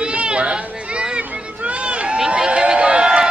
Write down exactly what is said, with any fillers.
Think they could be going